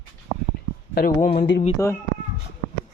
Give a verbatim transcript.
अरे वो मंदिर भी तो है।